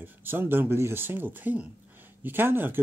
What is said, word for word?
Some don't believe a single thing. You can have good